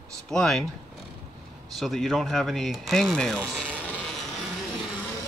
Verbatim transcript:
spline so that you don't have any hang nails.